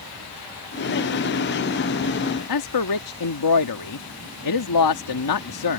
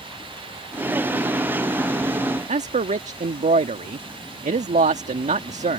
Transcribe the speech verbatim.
As for rich embroidery, it is lost and not discerned.